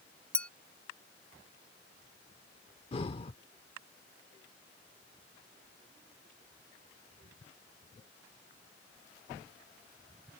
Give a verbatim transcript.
(no speech)